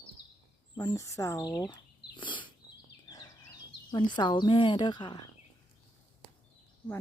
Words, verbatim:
วันเสาร์วันเสาร์แม่เด้อค่ะ